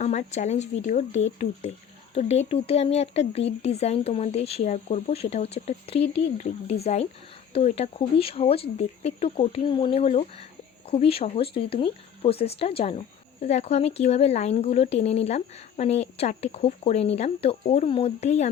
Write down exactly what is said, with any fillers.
আমার challenge video day টুতে। তো ডে টুতে আমি একটা গ্রিড ডিজাইন তোমাদের শেয়ার করব, সেটা হচ্ছে একটা থ্রি ডি গ্রিড ডিজাইন। তো এটা খুবই সহজ, দেখতে একটু কঠিন মনে হলেও খুবই সহজ যদি তুমি প্রসেসটা জানো। দেখো আমি কিভাবে লাইনগুলো টেনে নিলাম, মানে চারটে খোপ করে নিলাম। তো ওর মধ্যেই